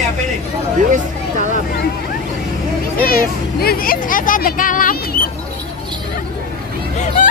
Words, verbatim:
Apa ini? This calap. This is. This is ada the calap.